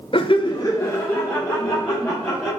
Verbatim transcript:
(no speech)